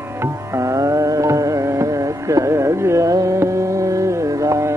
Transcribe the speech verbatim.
(no speech)